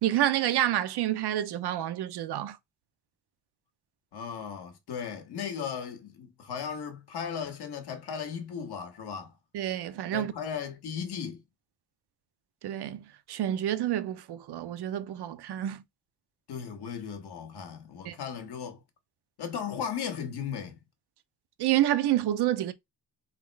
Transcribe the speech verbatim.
你看那个亚马逊拍的《指环王》就知道。嗯，对，那个好像是拍了，现在才拍了一部吧，是吧？对，反正不才拍了第一季。对，选角特别不符合，我觉得不好看。对，我也觉得不好看。我对，看了之后，那倒是画面很精美。因为他毕竟投资了几个。